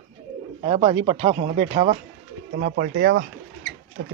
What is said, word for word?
ਇਹ ਭਾਜੀ ਪੱਠਾ ਹੁਣ ਬੈਠਾ ਵਾ ਤੇ ਮੈਂ ਪਲਟਿਆ ਵਾ।